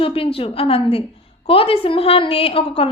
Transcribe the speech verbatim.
చూపించు అని అంది. కోతి సింహాన్ని ఒక